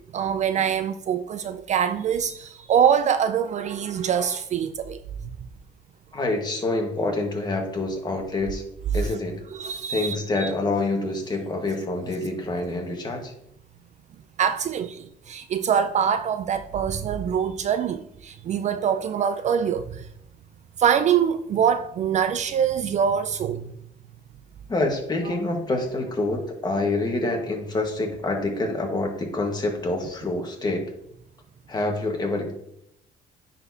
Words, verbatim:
Uh, when I am focused on canvas, all the other worries just fades away. Ah, it's so important to have those outlets, isn't it? Things that allow you to step away from daily grind and recharge. Absolutely. It's all part of that personal growth journey we were talking about earlier. Finding what nourishes your soul. Uh, speaking of personal growth, I read an interesting article about the concept of flow state. Have you ever